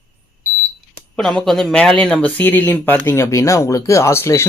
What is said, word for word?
இப்போ நமக்கு வந்து மேலேயும் நம்ம சீரியலையும் பார்த்தீங்க அப்படின்னா உங்களுக்கு ஆசிலேஷன்